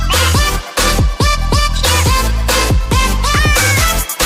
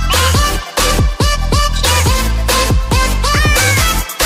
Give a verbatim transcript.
(no speech)